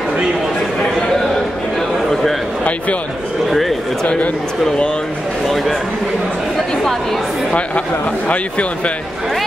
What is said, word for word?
Okay. How you feeling? Great. It's been good. It's been a long, long day. Flippy floppies. How, how, how you feeling, Faye?